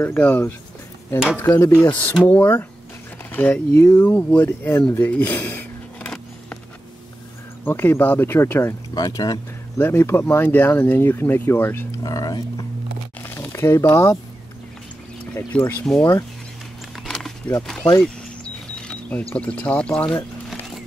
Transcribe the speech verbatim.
Here it goes. And it's going to be a s'more that you would envy. Okay, Bob, it's your turn. My turn? Let me put mine down and then you can make yours. All right. Okay, Bob. That's your s'more. You got the plate. Let me put the top on it.